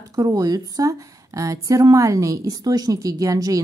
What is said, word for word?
откроются термальные источники Гианджи